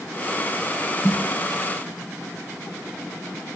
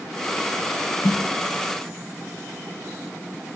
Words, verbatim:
(no speech)